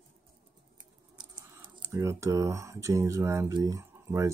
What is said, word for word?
We got the James Ramsey right